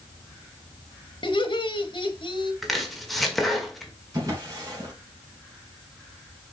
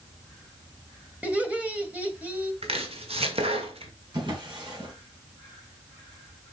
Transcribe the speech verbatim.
(no speech)